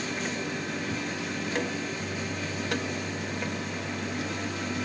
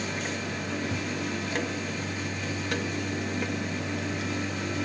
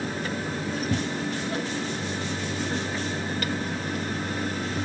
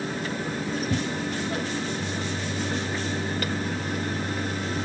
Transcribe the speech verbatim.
(no speech)